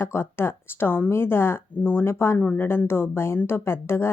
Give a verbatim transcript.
కొత్త. స్టవ్ మీద నూనె పాన్ ఉండడంతో భయంతో పెద్దగా